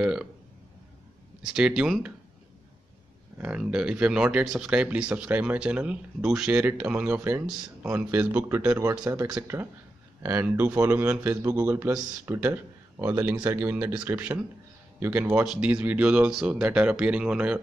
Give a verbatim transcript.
uh, stay tuned, and uh, if you have not yet subscribed, please subscribe my channel. Do share it among your friends on Facebook, Twitter, WhatsApp, et cetera. And do follow me on Facebook, Google plus, Twitter. All the links are given in the description. You can watch these videos also that are appearing on your